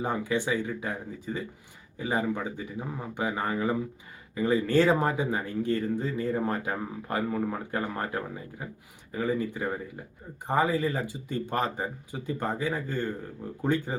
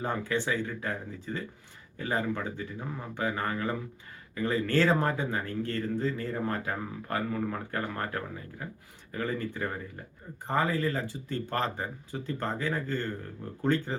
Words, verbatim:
எல்லாம் கேச இருட்டாக இருந்துச்சு, எல்லாரும் படுத்துட்டோம். அப்போ நாங்களும் எங்களுக்கு நேர மாற்றம் தானே, இங்கே இருந்து நேர மாற்றம் பதிமூணு மணிக்கெல்லாம் மாற்றம் நினைக்கிறேன். எங்களுக்கு நித்திர வரையில் காலையில் எல்லாம் சுற்றி பார்த்தேன். சுற்றி பார்க்க எனக்கு குளிக்கிறது